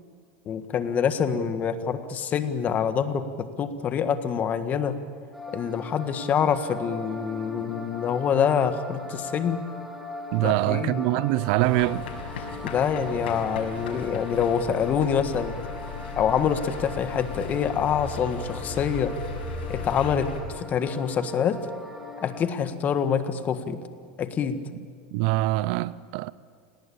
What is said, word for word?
وكان راسم خريطة السجن على ظهره بتاتو بطريقة معينة إن محدش يعرف ال- إن هو ده خريطة السجن. ده كان مهندس عالمي يا ابني. ده يعني يعني يعني لو سألوني مثلا أو عملوا استفتاء في أي حتة إيه أعظم شخصية اتعملت في تاريخ المسلسلات، أكيد هيختاروا مايكل سكوفيلد أكيد. ده